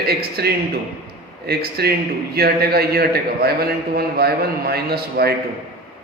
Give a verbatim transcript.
x three into x three into ये हटेगा ये हटेगा Y one into one Y one minus Y to